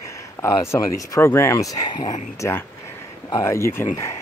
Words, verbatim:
uh, some of these programs, and uh, uh, you can